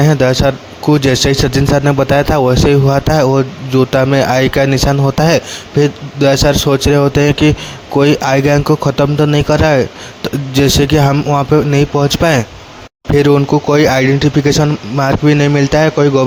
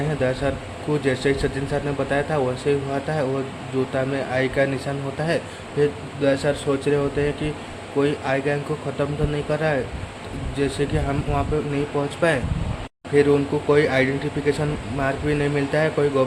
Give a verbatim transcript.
दरअसल कुछ जैसे ही सचिन सर ने बताया था वैसे ही हुआ था। वो जूता में आई का निशान होता है। फिर दरअसल सोच रहे होते हैं कि कोई आई गैंग को ख़त्म तो नहीं कर रहा है, तो जैसे कि हम वहाँ पे नहीं पहुँच पाए। फिर उनको कोई आइडेंटिफिकेशन मार्क भी नहीं मिलता है, कोई